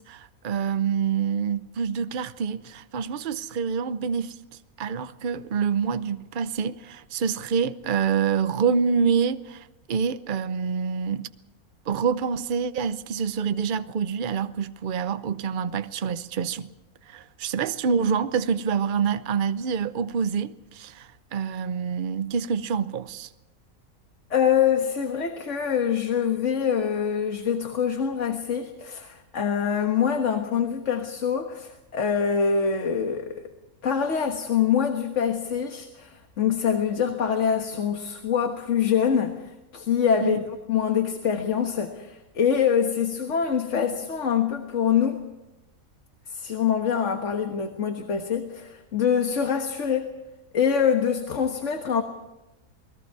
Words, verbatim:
euh, plus de clarté. Enfin, je pense que ce serait vraiment bénéfique. Alors que le moi du passé, ce serait euh, remuer et euh, repenser à ce qui se serait déjà produit alors que je pourrais avoir aucun impact sur la situation. Je sais pas si tu me rejoins, peut-être que tu vas avoir un, a- un avis euh, opposé. Euh, qu'est-ce que tu en penses? Euh, c'est vrai que je vais, euh, je vais te rejoindre assez. Euh, moi, d'un point de vue perso, euh, parler à son moi du passé, donc ça veut dire parler à son soi plus jeune, qui avait donc moins d'expérience. Et euh, c'est souvent une façon un peu pour nous, si on en vient à parler de notre moi du passé, de se rassurer et euh, de se transmettre un